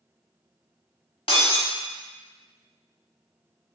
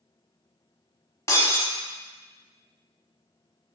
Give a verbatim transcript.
(no speech)